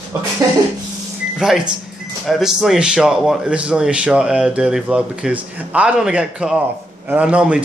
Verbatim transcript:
Okay. Right. Uh, this is only a short one. This is only a short uh, daily vlog because I don't want to get cut off, and I normally